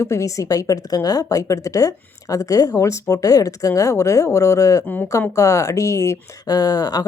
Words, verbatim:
UPVC pipe எடுத்துக்கோங்க. Pipe எடுத்துகிட்டு அதுக்கு ஹோல்ஸ் போட்டு எடுத்துக்கோங்க. ஒரு ஒரு ஒரு முக்கா முக்கா அடி அக